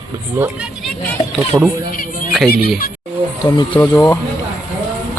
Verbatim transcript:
લો તો થોડું ખાઈ લઈએ। તો મિત્રો જો